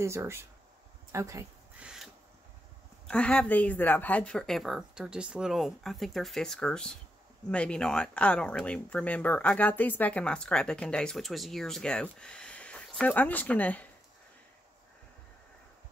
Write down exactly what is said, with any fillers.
scissors. Okay. I have these that I've had forever. They're just little, I think they're Fiskars. Maybe not. I don't really remember. I got these back in my scrapbooking days, which was years ago. So I'm just going to